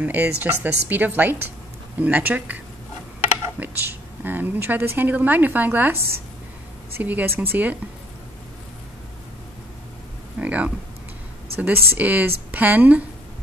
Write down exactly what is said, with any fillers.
is just the speed of light in metric, which I'm going to try this handy little magnifying glass. See if you guys can see it. There we go. So this is pen